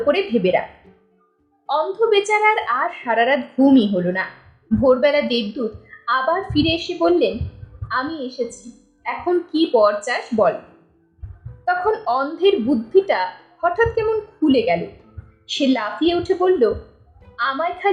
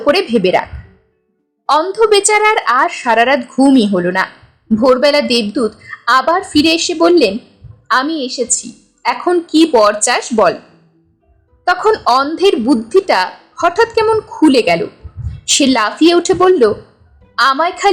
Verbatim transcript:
করে ভেবে রাখ। অন্ধ বেচারার আর সারা রাত ঘুমই হলো না। ভোরবেলা দেবদূত আবার ফিরে এসে বললেন, আমি এসেছি, এখন কি বর চাস বল। তখন অন্ধের বুদ্ধিটা হঠাৎ কেমন খুলে গেল। সে লাফিয়ে উঠে বলল, আমায় খালি